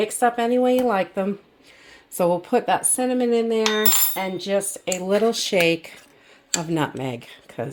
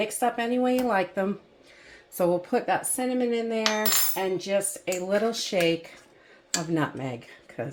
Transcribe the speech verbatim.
mixed up any way you like them. So we'll put that cinnamon in there and just a little shake of nutmeg, because